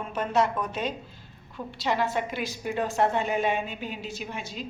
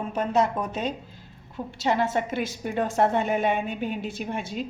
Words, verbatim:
पण दाखवते. खूप छान असा क्रिस्पी डोसा झालेला आहे आणि भेंडीची भाजी